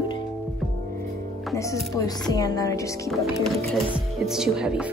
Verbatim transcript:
This is blue sand that I just keep up here because it's too heavy for